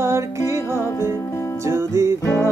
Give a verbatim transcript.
আর কি হবে যদি